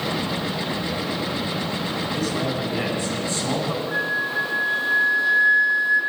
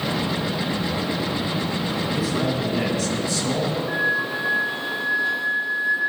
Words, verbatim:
This round next, Salt.